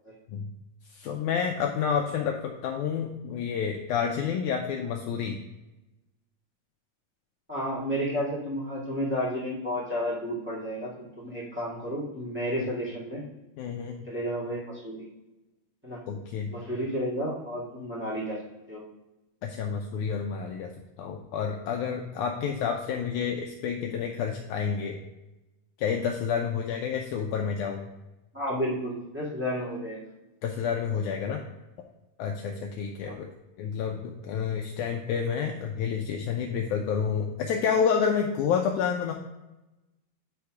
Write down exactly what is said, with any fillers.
तो मैं अपना ऑप्शन रख सकता हूँ ये दार्जिलिंग या फिर मसूरी। हाँ, मेरे ख्याल से तुम तुम्हें दार्जिलिंग बहुत ज्यादा दूर पड़ जाएगा, तो तुम एक काम करो, मेरे सजेशन में हम्म तुम हम्म। चले जाओ भाई मसूरी, है ना। ओके। मसूरी चले जाओ और तुम मनाली जा सकते हो। अच्छा, मसूरी और मनाली जा सकता हूँ। और अगर आपके हिसाब से मुझे इस पे कितने खर्च आएंगे, क्या ये दस हजार में हो जाएगा या इससे ऊपर में जाऊँ? हाँ बिल्कुल, दस हजार में हो जाएगा। दस हजार में हो जाएगा ना? अच्छा अच्छा, ठीक है। हाँ। मतलब अ, इस टाइम पे मैं हिल स्टेशन ही प्रेफर करूँ। अच्छा, क्या होगा अगर मैं गोवा का प्लान बनाऊँ?